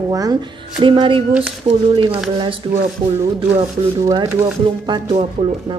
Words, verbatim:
uang lima ribu, sepuluh, lima belas, dua puluh, dua puluh dua, dua puluh empat, dua puluh enam.